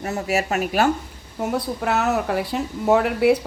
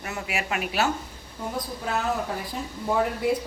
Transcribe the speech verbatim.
நம்ம வியர் பண்ணிக்கலாம். ரொம்ப சூப்பரான ஒரு கலெக்ஷன். Border base